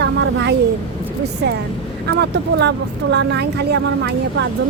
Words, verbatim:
আমার ভাইয়ের, বুঝছেন? আমার তো পোলা টোলা নাই, খালি আমার মাইয়ে পাঁচজন